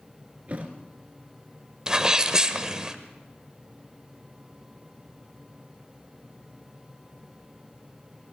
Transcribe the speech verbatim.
(no speech)